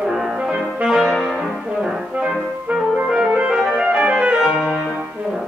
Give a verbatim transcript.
(no speech)